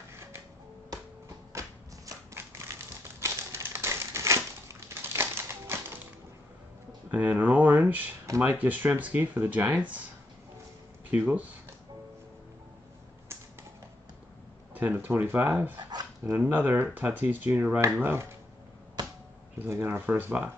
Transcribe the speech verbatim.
And an orange, Mike Yastrzemski for the Giants. Pugles. ten of twenty-five. And another Tatis Junior riding low. Just like in our first box.